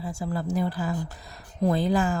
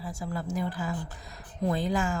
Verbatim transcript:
สำหรับแนวทางหวยลาว